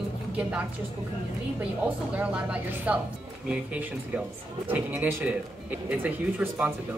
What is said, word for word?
You give back to your school community, but you also learn a lot about yourself. Communication skills, taking initiative. It's a huge responsibility.